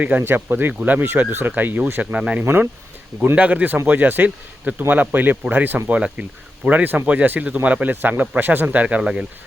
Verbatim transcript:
नागरिकांच्या पदवी गुलामीशिवाय दुसरं काही येऊ शकणार नाही. आणि म्हणून गुंडागर्दी संपवायची असेल तर तुम्हाला पहिले पुढारी संपवावे लागतील. पुढारी संपवायचे असेल तर तुम्हाला पहिले चांगलं प्रशासन तयार करावं लागेल.